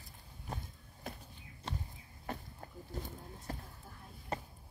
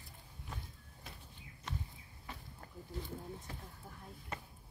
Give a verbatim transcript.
Ako ito wala na sa kakahay.